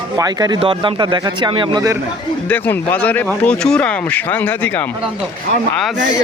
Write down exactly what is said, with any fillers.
পাইকারি দরদামটা দেখাচ্ছি আমি আপনাদের। দেখুন বাজারে প্রচুর আম, সাংঘাতিক আম। আজ